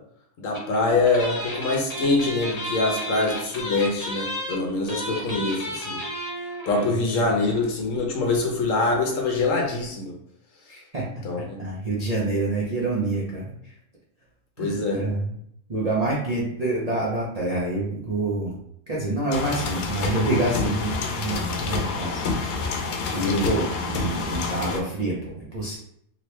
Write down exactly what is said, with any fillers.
da praia é um pouco mais quente, né, do que as praias do Sudeste, né? Pelo menos as que eu conheço, assim. O próprio Rio de Janeiro, assim, a última vez que eu fui lá, a água estava geladíssima. Então, Ah, Rio de Janeiro, né? Que ironia, cara. pois é. É, o lugar mais quente da, da da Terra. Aí, o, quer dizer, não é o mais quente, mas eu digo assim, e o- a água fria, pô, é possível.